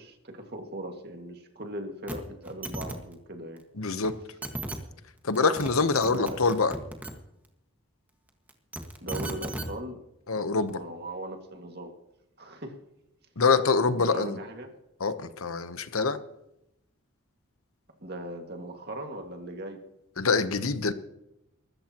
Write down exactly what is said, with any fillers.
تكافؤ فرص، يعني مش كل الفرق بتقابل بعض وكده يعني. بالظبط. طب ايه رايك في النظام بتاع دوري الابطال بقى؟ دوري الابطال اه اوروبا. هو هو نفس النظام. دوري ابطال اوروبا مش لا قصدي ال- حاجه. اه انت مش متابع؟ ده ده مؤخرا ولا اللي جاي؟ ده الجديد ده.